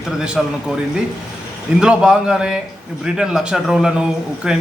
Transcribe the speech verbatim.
ఇతర దేశాలను కోరింది. ఇందులో భాగంగానే బ్రిటన్ లక్ష డ్రోన్లను ఉక్రెయిన్